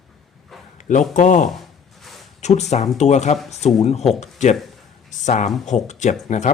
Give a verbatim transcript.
แล้วก็ชุดสามตัวครับศูนย์ หก เจ็ด สาม หก เจ็ดนะครับ